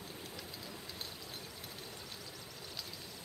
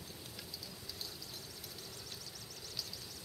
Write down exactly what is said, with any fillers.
(no speech)